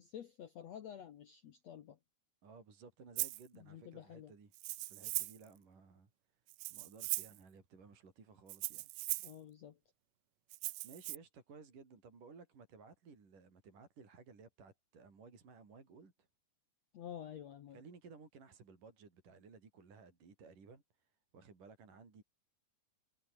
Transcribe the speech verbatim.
الصيف فرهدة لا مش مش طالبة. اه بالظبط، انا زيك جدا على دي فكرة بتبقى في الحتة حلوة. دي، في الحتة دي لا ما ما اقدرش يعني عليها، بتبقى مش لطيفة خالص يعني. اه بالظبط. ماشي قشطة، كويس جدا. طب بقول لك، ما تبعت لي ال... ما تبعت لي الحاجة اللي هي بتاعت امواج، اسمها امواج قلت. اه ايوه المهم. خليني كده ممكن احسب البادجت بتاع الليلة دي كلها قد ايه تقريبا، واخد بالك انا عندي